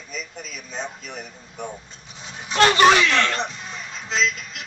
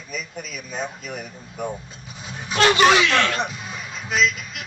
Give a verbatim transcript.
Nate said he emasculated himself.